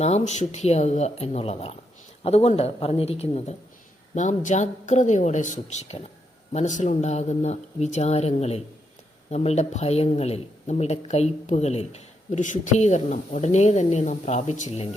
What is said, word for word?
നാം ശുദ്ധിയാകുക എന്നുള്ളതാണ്. അതുകൊണ്ട് പറഞ്ഞിരിക്കുന്നത് നാം ജാഗ്രതയോടെ സൂക്ഷിക്കണം. മനസ്സിലുണ്ടാകുന്ന വിചാരങ്ങളിൽ, നമ്മളുടെ ഭയങ്ങളിൽ, നമ്മളുടെ കയ്പുകളിൽ ഒരു ശുദ്ധീകരണം ഉടനെ തന്നെ നാം പ്രാപിച്ചില്ലെങ്കിൽ